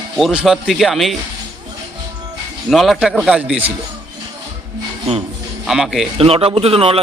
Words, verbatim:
পৌরসভার থেকে আমি ন লাখ টাকার কাজ দিয়েছিল আমাকে। নটা বুথে তো ন লাখ